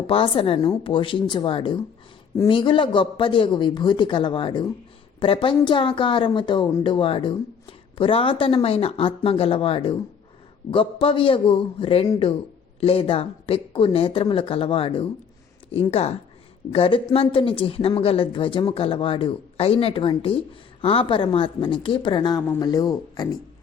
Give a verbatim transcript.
ఉపాసనను పోషించువాడు, మిగుల గొప్పదియగు విభూతి కలవాడు, ప్రపంచాకారముతో ఉండువాడు, పురాతనమైన ఆత్మ గలవాడు, గొప్పవియగు రెండు లేదా పెక్కు నేత్రములు కలవాడు, ఇంకా గరుత్మంతుని చిహ్నము గల ధ్వజము కలవాడు అయినటువంటి ఆ పరమాత్మనికి ప్రణామములు అని.